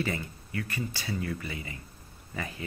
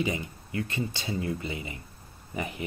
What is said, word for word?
bleeding, you continue bleeding. Now here